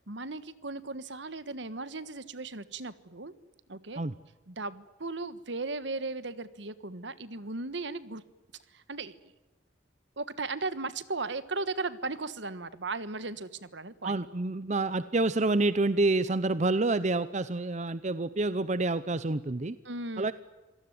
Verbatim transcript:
మనకి కొన్ని కొన్ని సార్లు ఏదైనా ఎమర్జెన్సీ సిట్యుయేషన్ వచ్చినప్పుడు ఓకే. అవును. డబ్బులు వేరే వేరేవి దగ్గర తీయకుండా ఇది ఉంది అని గుర్ అంటే ఒక టై అంటే అది మర్చిపోవాలి. ఎక్కడో దగ్గర పనికొస్తదనమాట. బాగా ఎమర్జెన్సీ వచ్చినప్పుడు అనేది పాయింట్. అవును. హ్మ్. ఆహ్, అత్యవసరం అనేటువంటి సందర్భాల్లో అది అవకాశం ఆహ్, అంటే ఉపయోగపడే అవకాశం ఉంటుంది. హ్మ్. అలా